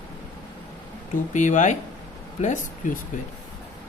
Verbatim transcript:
To P Y plus Q square.